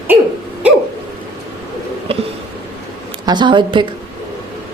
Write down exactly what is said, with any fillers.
असा हवेत फेक.